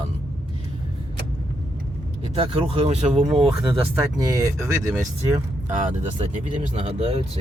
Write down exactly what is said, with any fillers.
І так, рухаємося в умовах недостатньої видимості. А недостатня видимість, нагадаю, це